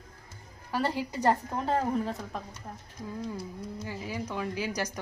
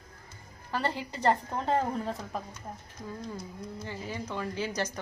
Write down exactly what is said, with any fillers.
ಅಂದ್ರೆ ಹಿಟ್ಟು ಜಾಸ್ತಿ ತೊಗೊಂಡ್ರೆ ಹುಣ್ಗ ಸ್ವಲ್ಪ ಆಗುತ್ತೆ. ಹ್ಞೂ ಏನು ತೊಗೊಂಡು ಏನು ಜಾಸ್ತಿ